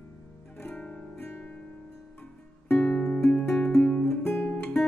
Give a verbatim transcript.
(no speech)